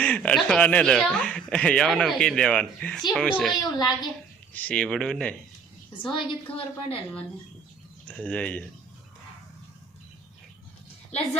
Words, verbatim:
અડવાને દો યાવનો કી દેવાનું શું છે એવું લાગે સીવડું નહીં જોઈ જ ખબર પડે ને મને જોઈએ